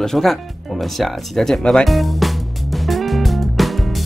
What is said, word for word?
的收看，我们下期再见，拜拜。